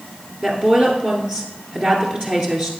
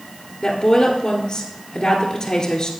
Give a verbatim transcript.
Let boil up once and add the potatoes.